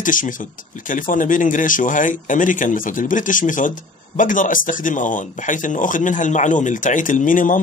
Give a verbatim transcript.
البريتش ميثود. الكاليفورنيا بيرنج ريشيو هاي امريكان ميثود. البريتش ميثود بقدر استخدمها هون بحيث انه اخذ منها المعلومه تاعت المينيمم